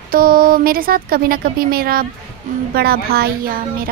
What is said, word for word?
तो मेरे साथ कभी ना कभी मेरा बड़ा भाई या मेरा